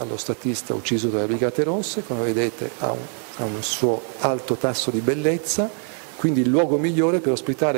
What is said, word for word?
lo statista ucciso dalle Brigate Rosse, come vedete ha un, ha un suo alto tasso di bellezza, quindi il luogo migliore per ospitare